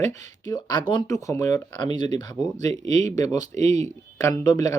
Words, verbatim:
কিন্তু আগন্তুক সময়ত আমি যদি ভাবোঁ যে এই ব্যৱস্থা এই কাণ্ডবিলাক